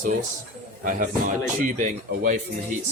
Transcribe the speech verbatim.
source. I have my tubing away from the heat